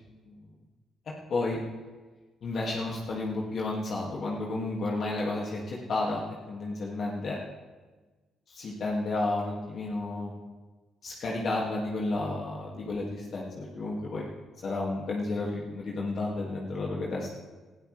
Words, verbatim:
E poi invece uno stadio un po' più avanzato, quando comunque ormai la cosa si è accettata e tendenzialmente si tende a un attimino scaricarla di quella di quella esistenza, perché comunque poi sarà un pensiero ri ridondante dentro la propria testa.